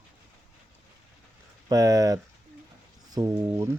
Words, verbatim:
แปดศูนย์